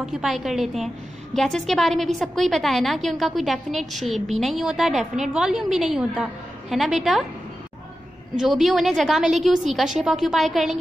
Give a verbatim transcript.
Occupy कर लेते हैं। गैसेस के बारे में भी सबको ही पता है ना कि उनका कोई डेफिनेट शेप भी नहीं होता, डेफिनेट वॉल्यूम भी नहीं होता, है ना बेटा। जो भी उन्हें जगह मिलेगी उसी का शेप ऑक्यूपाई कर लेंगे।